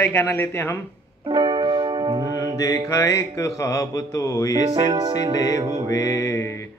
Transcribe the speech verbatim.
एक गाना लेते हैं हम। देखा एक ख्वाब तो ये सिलसिले हुए,